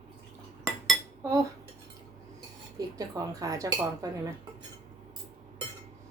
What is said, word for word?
โอ้พริกเจ้าของขาเจ้าของไปไหนไหม